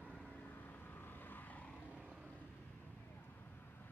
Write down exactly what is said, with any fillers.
(no speech)